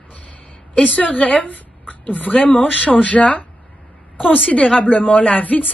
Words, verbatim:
Et ce rêve vraiment changea considérablement la vie de